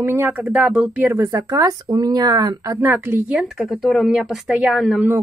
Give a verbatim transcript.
У меня, когда был первый заказ, у меня одна клиентка, которая у меня постоянно много